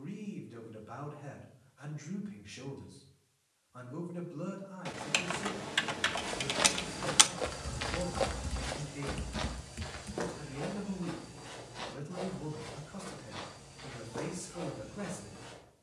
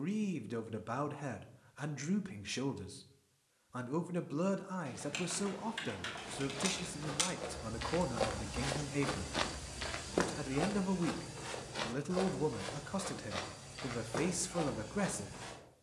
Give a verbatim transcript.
grieved over the bowed head and drooping shoulders, and over the blurred eyes that were so often so piteously bright on the corner of Kingston Haven. At the end of a week, the little old woman accosted him with her face full of aggressive,